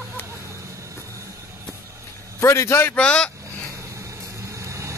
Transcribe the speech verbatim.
Pretty tight, bruh.